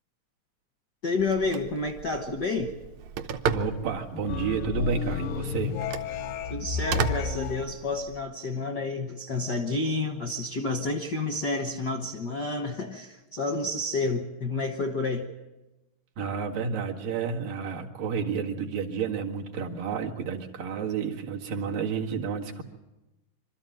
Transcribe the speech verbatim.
E aí, meu amigo, como é que tá? Tudo bem? Opa, bom dia, tudo bem, cara? E você? Tudo certo, graças a Deus. Pós-final de semana aí, descansadinho. Assisti bastante filme e séries final de semana. Só no sossego. E como é que foi por aí? Ah, verdade, é a correria ali do dia a dia, né? Muito trabalho, cuidar de casa e final de semana a gente dá uma descansada.